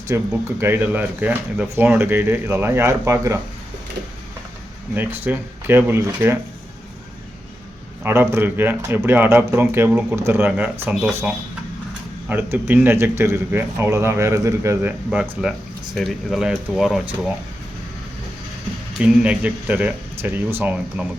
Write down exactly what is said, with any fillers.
Book கைடெல்லாம் இருக்குது. இந்த ஃபோனோட கைடு இதெல்லாம் யார் பார்க்குறா. நெக்ஸ்ட்டு கேபிள் இருக்குது, அடாப்டர் இருக்குது. எப்படியும் அடாப்டரும் கேபிளும் கொடுத்துட்றாங்க, சந்தோஷம். அடுத்து பின் எஜெக்டர் இருக்குது, அவ்வளோதான், வேறு எதுவும் இருக்காது பாக்ஸில். சரி, இதெல்லாம் எடுத்து ஓரம் வச்சுருவோம். பின் எஜெக்டரு சரி யூஸ் ஆகும் இப்போ நமக்கு.